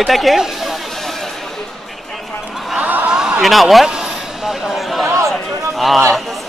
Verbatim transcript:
That game? You're not what? Ah.